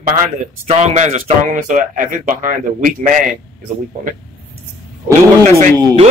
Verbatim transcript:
behind the strong man is a strong woman. So if it's behind the weak man, is a weak woman. Do what they say. Do